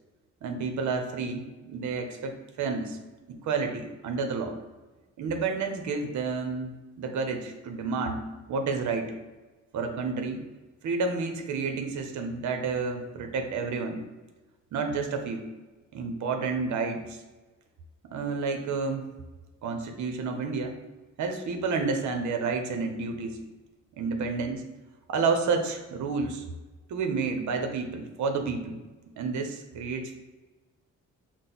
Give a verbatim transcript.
When people are free, they expect fairness, equality under the law. Independence gives them the courage to demand what is right. For a country, freedom means creating systems that uh, protect everyone, not just a few. Important guides uh, like uh, Constitution of India helps people understand their rights and duties. Independence allows such rules to be made by the people for the people, and this creates